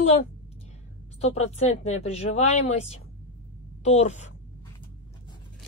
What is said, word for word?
Стопроцентная приживаемость. Торф.